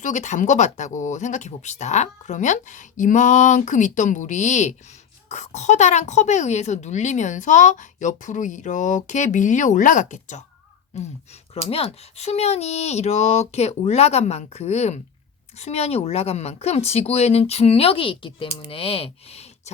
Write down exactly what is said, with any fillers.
속에 담궈봤다고 생각해 봅시다. 그러면 이만큼 있던 물이 커다란 컵에 의해서 눌리면서 옆으로 이렇게 밀려 올라갔겠죠. 음, 그러면 수면이 이렇게 올라간 만큼 수면이 올라간 만큼 지구에는 중력이 있기 때문에